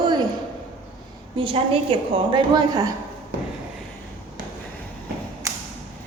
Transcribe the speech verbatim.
มีชั้นนี้เก็บของได้ด้วยค่ะ